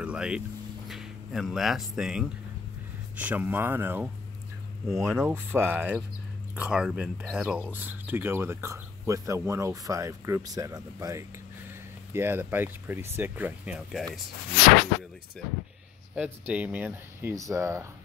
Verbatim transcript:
light. And last thing, Shimano one oh five carbon pedals to go with a with a one oh five group set on the bike. Yeah, the bike's pretty sick right now, guys. Really, really sick. That's Damien. He's uh